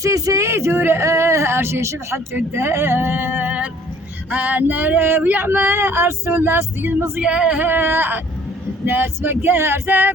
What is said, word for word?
سيسي زور أرشي شبحت الدار أنا راوي عما أرسل لاصدي المزيان ناس مقار